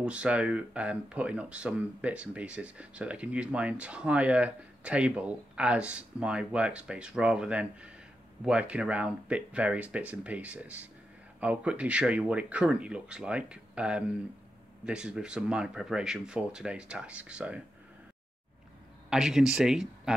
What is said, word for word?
Also um, putting up some bits and pieces so that I can use my entire table as my workspace rather than working around bit, various bits and pieces. I'll quickly show you what it currently looks like. Um, this is with some minor preparation for today's task. So, as you can see,